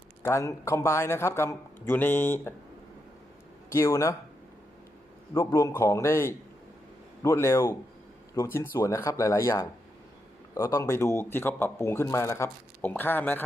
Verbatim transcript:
การคอมไบน์นะครับอยู่ในกิลนะรวบรวมของได้รวดเร็วรวมชิ้นส่วนนะครับหลายๆอย่างเราต้องไปดูที่เขาปรับปรุงขึ้นมานะครับผมข้ามนะครับ